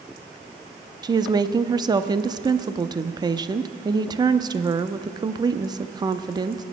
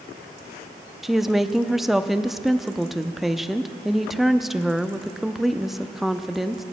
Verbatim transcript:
She is making herself indispensable to the patient, and he turns to her with a completeness of confidence